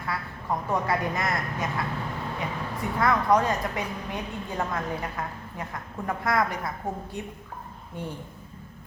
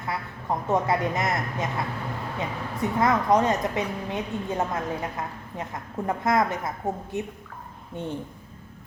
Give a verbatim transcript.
นะคะของตัวกาเดน่าเนี่ยค่ะเนี่ยสินค้าของเขาเนี่ยจะเป็นเมดอินเยอรมันเลยนะคะเนี่ยค่ะคุณภาพเลยค่ะคมกิฟต์นี่